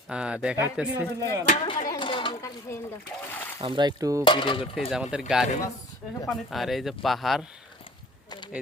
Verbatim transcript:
দেখাইতেছে। আমরা একটু ভিডিও করতে, এই যে আমাদের গাড়ি আর এই যে পাহাড়।